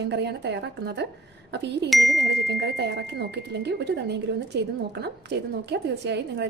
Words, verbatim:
Chicken കറിയാണ് തയ്യാറാക്കുന്നത്. അപ്പോൾ ഈ രീതിയിൽ നിങ്ങൾ ചിക്കൻ കറി തയ്യാറാക്കി നോക്കിയിട്ടില്ലെങ്കിൽ ഒരു തവണയെങ്കിലും ഒന്ന് ചെയ്ത് നോക്കണം. ചെയ്ത് നോക്കിയാൽ തീർച്ചയായും നിങ്ങളുടെ